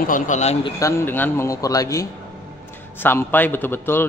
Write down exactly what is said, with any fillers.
Kawan-kawan lanjutkan dengan mengukur lagi sampai betul-betul